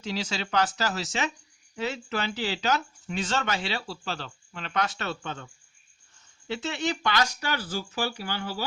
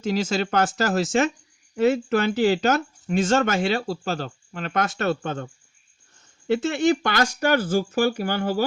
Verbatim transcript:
তিনি চাৰি পাঁচটা হৈছে এই अट्ठाइश ৰ নিজৰ বাহিৰে উৎপাদক মানে পাঁচটা উৎপাদক এতিয়া এই পাঁচটাৰ যোগফল কিমান হ'ব